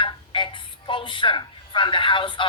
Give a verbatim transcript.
Expulsion from the house of